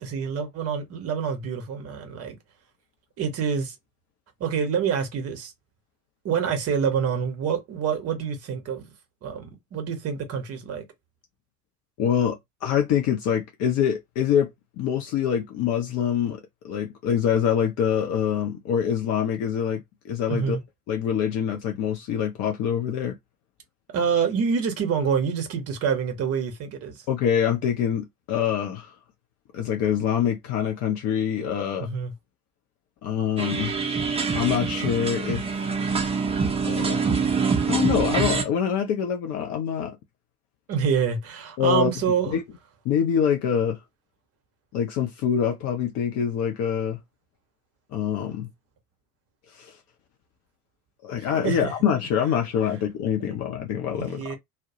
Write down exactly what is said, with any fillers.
See, Lebanon, Lebanon is beautiful, man. Like it is. Okay, let me ask you this. When I say Lebanon, what what what do you think of um what do you think the country's like? Well, I think it's like, is it is it mostly like Muslim, like like is that, is that like the um or Islamic? Is it like is that like the Hmm. like religion that's like mostly like popular over there? Uh, you you just keep on going. You just keep describing it the way you think it is. Okay, I'm thinking uh it's like an Islamic kind of country. Uh Hmm. um I'm not sure if I don't know. I don't when I, when I think of Lebanon, I'm not Yeah. uh Um. So. maybe, maybe like a like some food I probably think is like a um like I yeah, I'm not sure. I'm not sure when I think anything about when I think about Lebanon. Yeah.